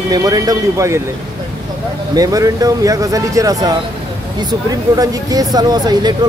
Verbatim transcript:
Memorandum दिवपाक गेल्ले. Memorandum ह्या गजालीचेर आसा की सुप्रीम कोर्टान जी केस चालू आसा इलेक्ट्रल